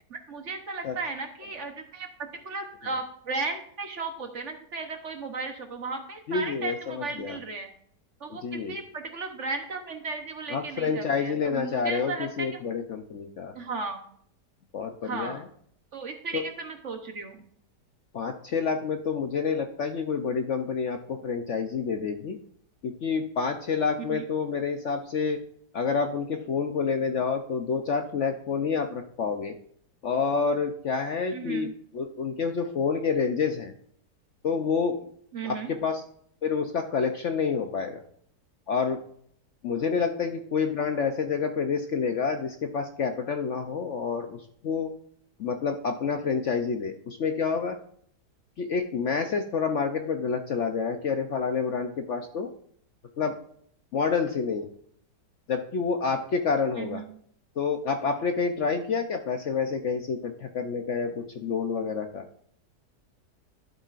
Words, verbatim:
But मुझे ऐसा लगता है अच्छा। ना कि अ, जैसे पर्टिकुलर ब्रांड में शॉप होते हैं ना, जैसे अगर कोई मोबाइल शॉप है वहां पे जी सारे जी, टाइप के समझ मोबाइल गया। मिल रहे हैं, तो वो जी, किसी पर्टिकुलर ब्रांड का फ्रेंचाइजी वो आप लेके नहीं जाते फ्रेंचाइजी हैं, तो लेना चाह मुझे रहे हो ऐसा लगता किसी है एक कि बड़े कंपनी का। हाँ बहुत बढ़िया हाँ, है। तो इस तो तरीके से मैं सोच रही हूँ। पाँच छह लाख में तो मुझे नहीं लगता कि कोई बड़ी कंपनी आपको फ्रेंचाइजी दे देगी, क्योंकि पाँच छह लाख में हम्म तो मेरे हिसाब से अगर आप उनके फोन को लेने जाओ तो दो चार फ्लैग फोन ही आप रख पाओगे। और क्या है कि हम्म उ- उनके जो फोन के रेंजेस हैं, तो वो हम्म हम्म आपके पास फिर उसका कलेक्शन नहीं हो पाएगा। और मुझे नहीं लगता कि कोई ब्रांड ऐसे जगह पे रिस्क लेगा जिसके पास कैपिटल ना हो और उसको मतलब अपना फ्रेंचाइजी दे। उसमें क्या होगा कि एक मैसेज थोड़ा मार्केट में गलत चला जाए कि अरे फलाने ब्रांड के पास तो मतलब मॉडल्स ही नहीं, जबकि वो आपके कारण होगा। हम्म तो आप आपने कहीं ट्राई किया क्या पैसे वैसे कहीं से इकट्ठा करने का या कुछ लोन वगैरह का?